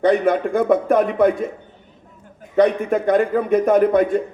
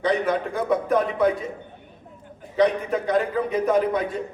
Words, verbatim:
काही नाटकं बघता आली पाहिजे, काही तिथं कार्यक्रम घेता आले पाहिजे.